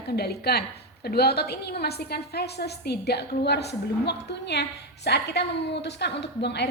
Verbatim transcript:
kendalikan. Kedua otot ini memastikan feses tidak keluar sebelum waktunya. Saat kita memutuskan untuk buang air